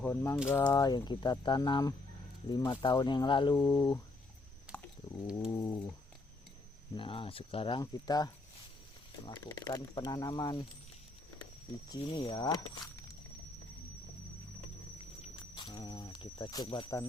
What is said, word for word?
Pohon mangga yang kita tanam lima tahun yang lalu. Uh. Nah, sekarang kita melakukan penanaman biji ini ya. Nah, kita coba tanam.